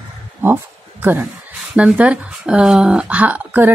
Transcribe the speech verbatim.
Of current. नंतर हा current